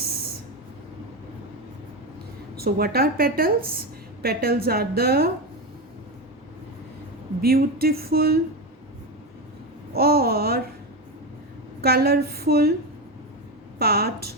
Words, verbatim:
So what are petals? Petals are the beautiful or colorful part